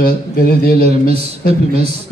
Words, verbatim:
Belediyelerimiz, hepimiz